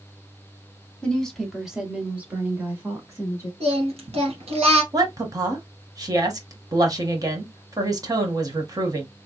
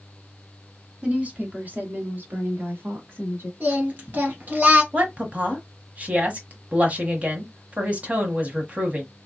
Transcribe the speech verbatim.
The newspaper said Min was burning Guy Fawkes in the In the flat. What, Papa? She asked, blushing again, for his tone was reproving.